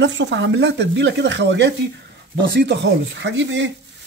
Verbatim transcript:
نفسه، فهعمل لها تتبيله كده خواجاتي بسيطه خالص. هجيب ايه